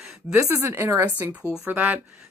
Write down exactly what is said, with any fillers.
This is an interesting pool for that.